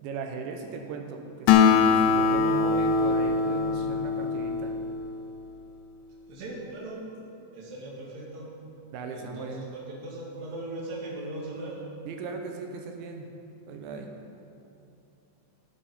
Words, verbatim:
Del ajedrez te cuento, porque si no, por ahí podemos hacer una partidita. Sí, claro, estaría perfecto. Dale, Samuel. Entonces, cualquier cosa, mándame un mensaje y podemos hablar. Sí, claro que sí, que estés bien. Bye bye.